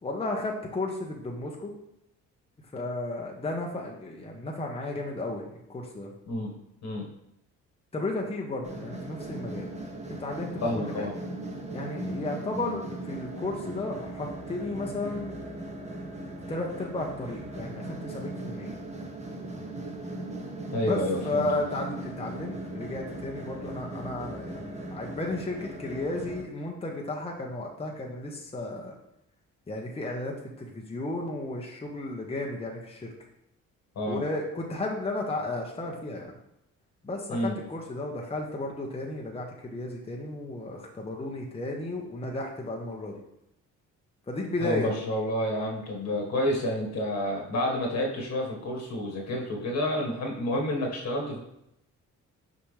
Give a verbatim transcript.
والله اخدت كورس في الدون بوسكو، فده نفع يعني نفع معايا جامد قوي الكورس ده. امم امم تمريض كتير برضه يعني في نفس المجال، اتعلمت برضه فاهمك حاجات. اه. يعني يعتبر في الكورس ده حطني مثلا تلات ارباع الطريق، يعني اخدت سبعين في المية. ايوه بس ايوه فهمت. فتعلمت اتعلمت رجعت تاني برضه. انا انا يعني عجباني شركة كريازي، المنتج بتاعها كان وقتها كان لسه يعني في اعلانات في التلفزيون والشغل جامد يعني في الشركة، اه. وكنت حابب ان انا أتع- اشتغل فيها يعني. بس اخدت امم الكورس ده ودخلت برضو تاني، رجعت كريازي تاني واختبروني تاني ونجحت بقى المرة دي. فدي اه ما البداية. شاء الله يا عم. طب كويس يعني انت بعد ما تعبت شويه في الكورس وذاكرت وكده، المهم المهم انك اشتغلت